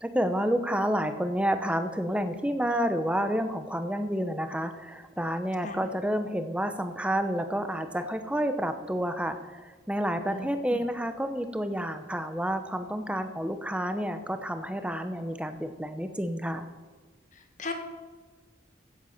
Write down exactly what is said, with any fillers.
ถ้าเกิดว่าลูกค้าหลายคนเนี่ยถามถึงแหล่งที่มาหรือว่าเรื่องของความยั่งยืนนะคะร้านเนี่ยก็จะเริ่มเห็นว่าสำคัญแล้วก็อาจจะค่อยๆปรับตัวค่ะในหลายประเทศเองนะคะก็มีตัวอย่างค่ะว่าความต้องการของลูกค้าเนี่ยก็ทำให้ร้านเนี่ยมีการเปลี่ยนแปลงได้จริงค่ะถ้า